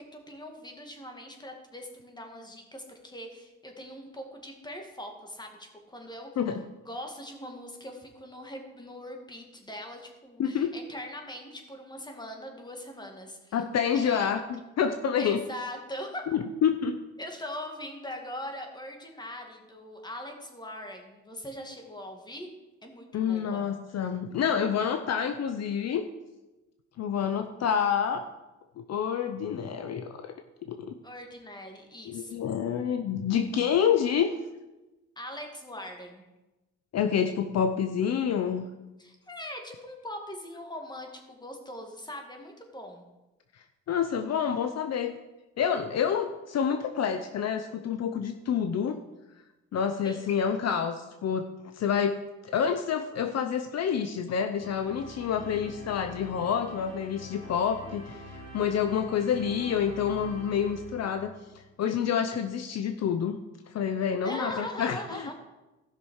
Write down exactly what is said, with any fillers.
que tu tem ouvido ultimamente pra ver se tu me dá umas dicas, porque eu tenho um pouco de hiperfoco, sabe? Tipo, quando eu gosto de uma música, eu fico no, re- no repeat dela, tipo, eternamente por uma semana, duas semanas. Até enjoar. Eu também. Exato. Eu tô ouvindo agora Ordinary, do Alex Warren. Você já chegou a ouvir? É muito boa. Nossa. Não, eu vou anotar, inclusive. Eu vou anotar. Ordinary. Ordinary, isso. Ordinary. De quem? De? Alex Warren. É o quê? Tipo popzinho? É tipo um popzinho romântico gostoso, sabe? É muito bom. Nossa, bom, bom saber. Eu, eu sou muito eclética, né? Eu escuto um pouco de tudo. Nossa, e assim, é um caos. Tipo, você vai. Antes eu, eu fazia as playlists, né? Deixava bonitinho uma playlist, sei lá, de rock, uma playlist de pop, uma de alguma coisa ali, ou então uma meio misturada. Hoje em dia eu acho que eu desisti de tudo. Falei, velho, não dá pra ficar.